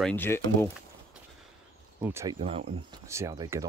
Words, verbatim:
range it, and we'll we'll take them out and see how they get on.